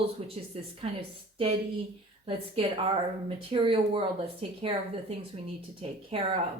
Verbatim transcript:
which is this kind of steady, let's get our material world, let's take care of the things we need to take care of.